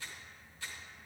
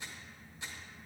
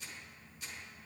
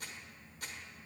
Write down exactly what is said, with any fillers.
(no speech)